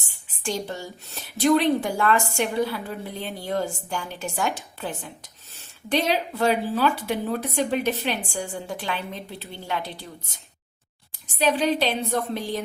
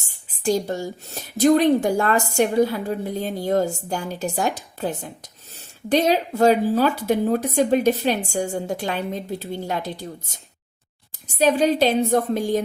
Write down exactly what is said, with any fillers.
stable during the last several hundred million years than it is at present. There were not the noticeable differences in the climate between latitudes. Several tens of millions